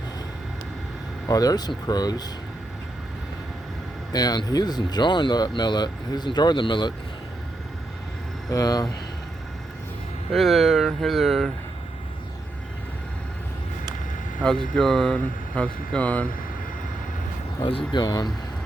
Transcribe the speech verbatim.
Oh, there's some crows. And he's enjoying the millet. He's enjoying the millet. Uh, hey there, hey there. How's it going? How's it going? How's it going?